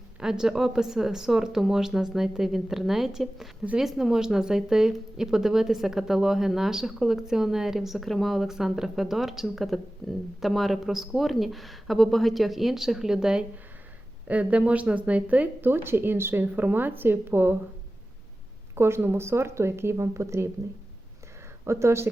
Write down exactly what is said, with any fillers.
адже опис сорту можна знайти в інтернеті. Звісно, можна зайти і подивитися каталоги наших колекціонерів, зокрема Олександра Федорченка, Тамари Проскурні або багатьох інших людей, де можна знайти ту чи іншу інформацію по кожному сорту, який вам потрібний. Отож,